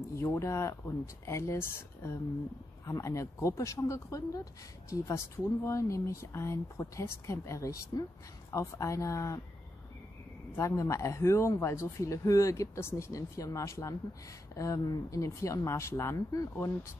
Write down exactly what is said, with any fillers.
Yoda und Alice ähm, haben eine Gruppe schon gegründet, die was tun wollen, nämlich ein Protestcamp errichten auf einer, sagen wir mal, Erhöhung, weil so viele Höhe gibt es nicht in den Vier- und Marschlanden, ähm, in den Vier- und Marschlanden. Und